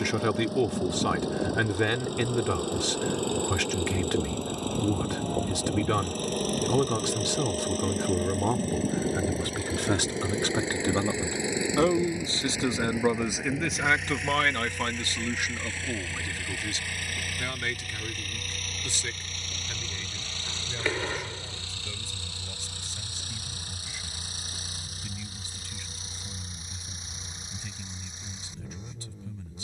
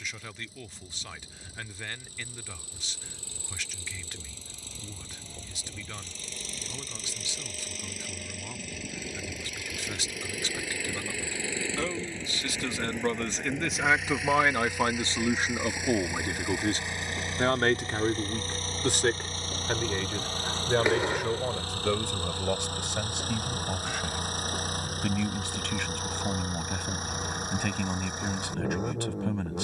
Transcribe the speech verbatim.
shut out the awful sight, and then, in the darkness, the question came to me, what is to be done? The oligarchs themselves were going through a remarkable, and it must be confessed, unexpected development. Oh, sisters and brothers, in this act of mine I find the solution of all my difficulties. They are made to carry the weak, the sick, and the aged. They are made to show honour to those who have lost the sense even of shame. The new institutions were forming more definitely, and taking on the appearance and attributes of permanence.